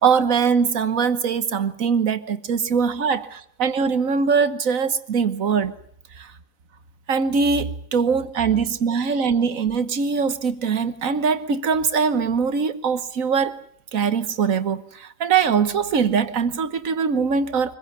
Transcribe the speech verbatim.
or when someone says something that touches your heart and you remember just the word and the tone and the smile and the energy of the time, and that becomes a memory of your carry forever. And I also feel that unforgettable moment are